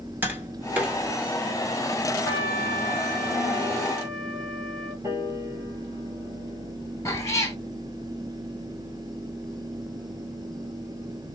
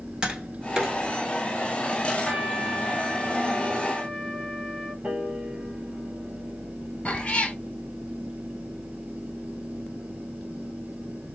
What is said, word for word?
(no speech)